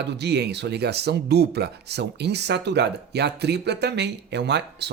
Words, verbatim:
de Enso, ligação dupla, são insaturadas. E a tripla também é uma